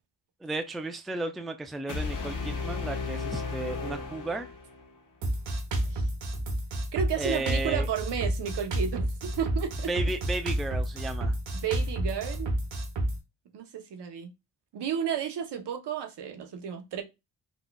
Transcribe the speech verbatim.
De hecho, ¿viste la última que salió de Nicole Kidman? La que es este una cougar. Creo que hace eh, una película por mes, Nicole Kidman. Baby, Baby Girl se llama. Baby Girl. No sé si la vi. Vi una de ellas hace poco, hace los últimos tres,